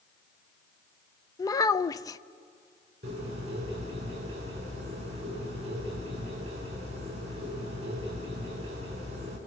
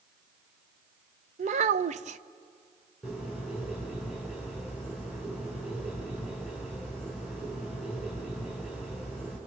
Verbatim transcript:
Mouse.